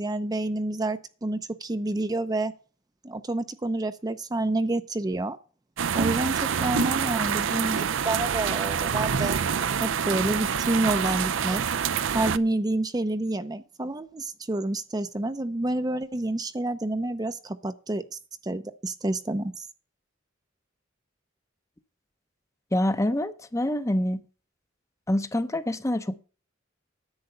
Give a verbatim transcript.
Yani beynimiz artık bunu çok iyi biliyor ve otomatik onu refleks haline getiriyor. O yüzden çok normal yani. Dediğim gibi bana da öyle. Ben de hep böyle gittiğim yoldan gitmek, her gün yediğim şeyleri yemek falan istiyorum ister istemez. Ve bu beni böyle yeni şeyler denemeye biraz kapattı ister, ister istemez. Ya evet ve hani alışkanlıklar gerçekten de çok